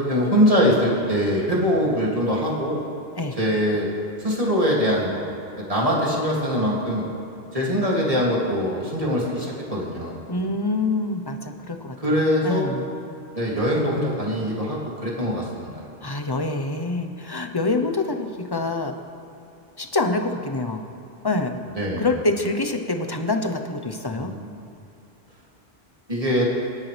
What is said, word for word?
때는 혼자 있을 때 회복을 좀 더 하고 네. 제 스스로에 대한 남한테 신경 쓰는 만큼 제 생각에 대한 것도 신경을 쓰기 시작했거든요. 음 맞아 그럴 것 같아요. 그래서 음. 네, 여행도 혼자 다니기도 하고 그랬던 것 같습니다. 아 여행. 여행 혼자 다니기가 쉽지 않을 것 같긴 해요. 예. 네. 그럴 때 즐기실 때 뭐 장단점 같은 것도 있어요? 이게